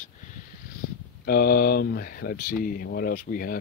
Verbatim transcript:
Um, let's see what else we have